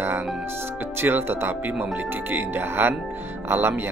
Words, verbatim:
yang kecil tetapi memiliki keindahan alam yang